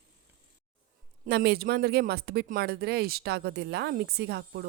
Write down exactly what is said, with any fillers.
ನಮ್ಮ ಯಜಮಾನರಿಗೆ ಮಸ್ತ್ ಬಿಟ್ಟು ಮಾಡಿದ್ರೆ ಇಷ್ಟ ಆಗೋದಿಲ್ಲ, ಮಿಕ್ಸಿಗೆ ಹಾಕ್ಬಿಡು